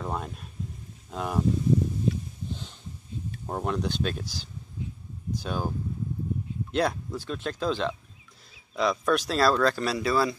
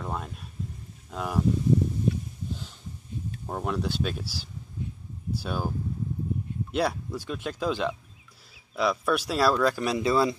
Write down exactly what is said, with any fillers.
line, um, or one of the spigots. So yeah, let's go check those out. Uh, first thing I would recommend doing